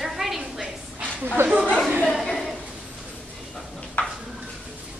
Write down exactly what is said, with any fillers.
Their hiding place.